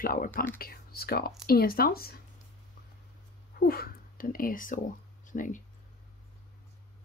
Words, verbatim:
Flowerpunk ska ingenstans. Uh, den är så snygg.